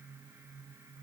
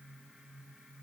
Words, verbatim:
(no speech)